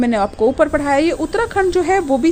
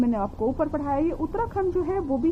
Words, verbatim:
मैंने आपको ऊपर पढ़ाया, ये उत्तराखंड जो है वो भी